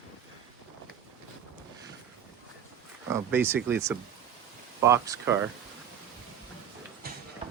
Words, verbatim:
Uh, basically, it's a box car.